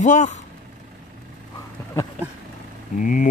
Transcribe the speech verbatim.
Au revoir.